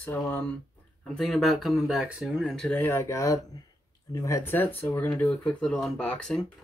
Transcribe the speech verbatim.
So um, I'm thinking about coming back soon, and today I got a new headset, so we're going to do a quick little unboxing.